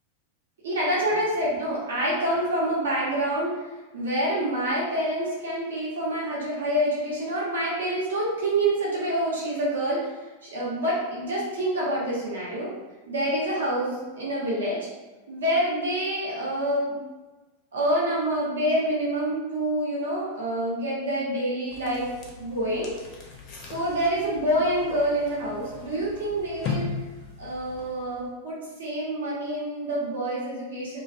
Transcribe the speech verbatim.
Yeah, that's what I said. No, I come from a background where my parents can pay for my higher higher education, or my parents don't think in such a way, oh, she's a girl. Sh- uh, But just think about this scenario. There is a house in a village where they uh, earn a mo- bare minimum to, you know, uh, get their daily life going. So there is a boy and girl in the house. Do you think they will uh, put same money in the boy's education